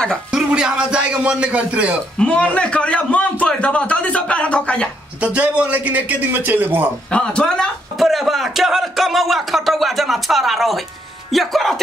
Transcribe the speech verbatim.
तुरबुड़ी हमारा जाएगा मन नहीं करते रहे हो मन नहीं कर या मन तोड़ दबा जल्दी से पैरा धोका जा तो जय बोल लेकिन एक दिन में चले हम हां जो ना पर बा के हर कमौआ खटौआ जना छारा रहे ये